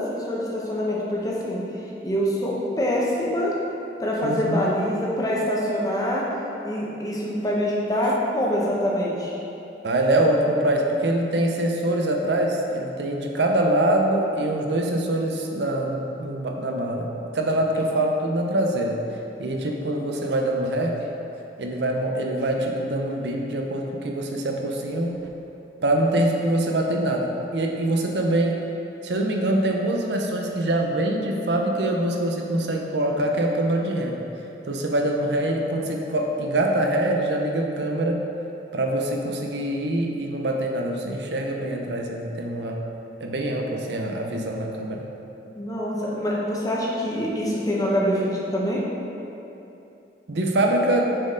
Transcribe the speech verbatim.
Sensor de estacionamento, porque assim, eu sou péssima para fazer Uhum. baliza, para estacionar, e isso vai me ajudar como exatamente? Ah, ele é ótimo para isso, porque ele tem sensores atrás, ele tem de cada lado e uns dois sensores na, no ba- na bala. Cada lado que eu falo, tudo na traseira. E aí, tipo, quando você vai dando rec, ele vai, mo- ele vai tipo dando um bip de acordo com que você se aproxima, para não ter risco de você bater em nada. E, e você também, se eu não me engano, tem algumas versões que já vem de fábrica e algumas que você consegue colocar, que é a câmera de ré. Então você vai dando ré e quando você co- engata a ré, ele já liga a câmera para você conseguir ir e não bater em nada. Você enxerga bem atrás, né? Tem uma, é bem ampla assim, a, a visão da câmera. Nossa, mas você acha que isso tem no H B vinte também? De fábrica